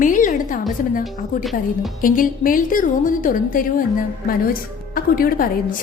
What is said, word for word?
മേളിലാണ് താമസമെന്ന് ആ കുട്ടി പറയുന്നു. എങ്കിൽ മേളത്തെ റൂം ഒന്ന് തുറന്നു തരുമോ എന്ന് മനോജ് ആ കുട്ടിയോട് പറയുന്നു.